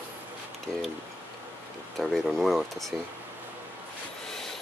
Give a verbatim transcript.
que el, el tablero nuevo está así.